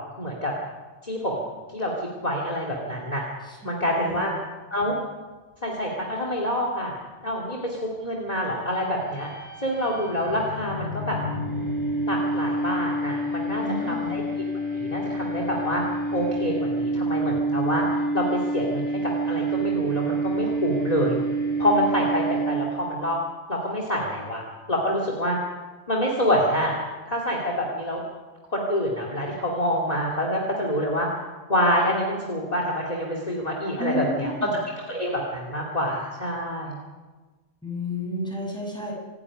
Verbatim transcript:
เหมือนกับที่ผมที่เราคิดไว้อะไรแบบนั้นน่ะมันกลายเป็นว่าเอ้าใส่ใส่ตังค์แล้วทำไมลอกอ่ะเอ้านี่ไปชุบเงินมาเหรออะไรแบบเนี้ยซึ่งเราดูแล้วราคามันก็แบบหลักหลายบาทนะมันน่าจะทำได้ดีกว่านี้น่าจะทำได้แบบว่าโอเคกว่านี้ทำไมเหมือนกับว่าเราไปเสียเงินให้กับอะไรก็ไม่รู้แล้วมันก็ไม่คุ้มเลยพอมันใส่ไปใส่ไปแล้วพอมันลอกเราก็ไม่ใส่แล้วอะเราก็รู้สึกว่ามันไม่สวยนะถ้าใส่ไปแบบนี้แล้วคนอื่นอะเวลาที่เขามองมาเขาก็จะรู้เลยว่าวายอันนี้มันชูป่ะทำไมเธอยังไปซื้อมาอีกอะไรแบบเนี้ยเราจะคิดกับตัวเองแบบนั้นมากกว่าใช่ อืมใช่ใช่ใช่